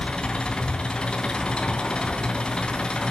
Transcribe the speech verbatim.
(no speech)